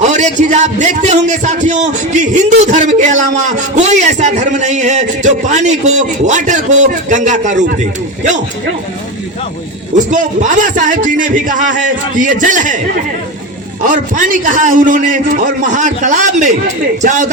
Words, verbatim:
और एक चीज आप देखते होंगे साथियों कि हिंदू धर्म के अलावा कोई ऐसा धर्म नहीं है जो पानी को, वाटर को गंगा का रूप दे। क्यों? उसको बाबा साहेब जी ने भी कहा है कि ये जल है और पानी कहा है उन्होंने, और महान तालाब में